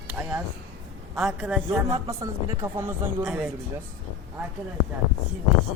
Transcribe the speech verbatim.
Ayaz. Arkadaşlar yorum atmasanız bile kafamızdan yorum evet. uyduracağız. Arkadaşlar şimdi